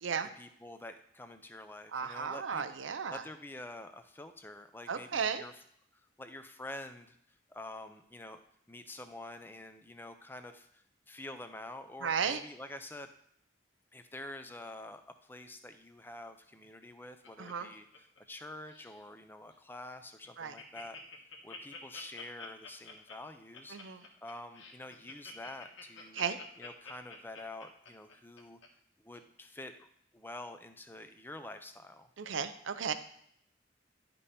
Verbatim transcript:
Yeah. the people that come into your life, you know? Let Aha, people let yeah. there be a a filter, like, maybe Okay. your f let your friend, um, you know, meet someone and, you know, kind of feel them out, or Right? maybe, like I said, if there is a a place that you have community with, whether it Uh-huh. be a church or, you know, a class or something Right. like that, where people share the same values, Mhm. um, you know, use that to, Okay. you know, kind of vet out, you know, who would fit well into your lifestyle. Okay. Okay.